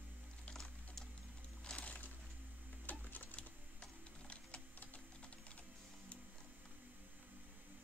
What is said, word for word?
(no speech)